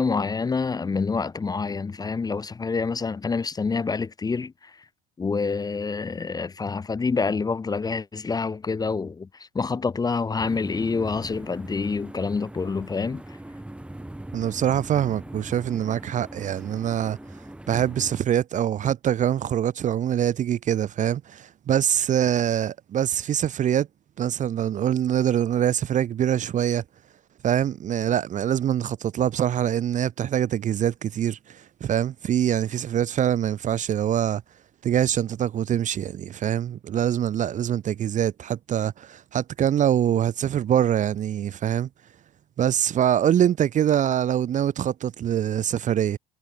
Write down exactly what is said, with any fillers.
معينة من وقت معين، فاهم؟ لو سفرية مثلا أنا مستنيها بقالي كتير و... ف... فدي بقى اللي بفضل أجهز لها وكده و- وأخطط لها وهعمل إيه وهصرف قد إيه والكلام ده كله، فاهم؟ انا بصراحة فاهمك وشايف ان معاك حق. يعني انا بحب السفريات او حتى كمان خروجات في العموم اللي هي تيجي كده، فاهم؟ بس آه، بس في سفريات مثلا لو نقول نقدر نقول عليها سفرية كبيرة شوية، فاهم؟ م- لا م- لازم نخطط لها بصراحة لان هي بتحتاج تجهيزات كتير، فاهم؟ في يعني في سفريات فعلا ما ينفعش اللي هو تجهز شنطتك وتمشي، يعني فاهم؟ لازم لا لازم تجهيزات، حتى حتى كان لو هتسافر بره، يعني فاهم؟ بس فقول لي انت كده لو ناوي تخطط لسفرية.